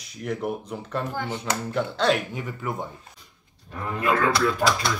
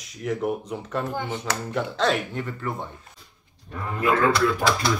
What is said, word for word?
jego ząbkami i można nim gadać. Ej, nie wypluwaj. Ja lubię takie